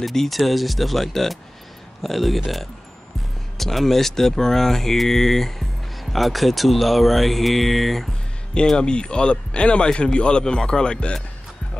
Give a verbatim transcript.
the details and stuff like that. Like, look at that. I messed up around here. I cut too low right here. You ain't gonna be all up. Ain't nobody finna be all up in my car like that.